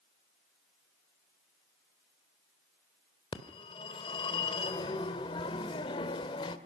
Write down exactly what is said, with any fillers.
(no speech)